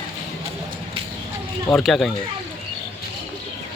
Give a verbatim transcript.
और क्या कहेंगे?